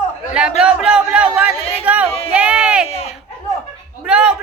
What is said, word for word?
Blow, blow, blow. One, two, three, go. Yay! Blow, blow.